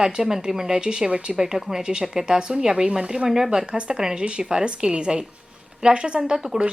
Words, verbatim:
राज्य मंत्रिमंडळाची शेवटची बैठक होण्याची शक्यता असून यावेळी मंत्रिमंडळ बरखास्त करण्याची शिफारस केली जाईल. राष्ट्रसंत तुकडोजी